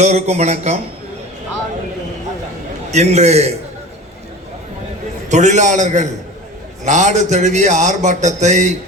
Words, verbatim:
எல்லோருக்கும் வணக்கம். இன்று தொழிலாளர்கள் நாடு தழுவிய ஆர்ப்பாட்டத்தை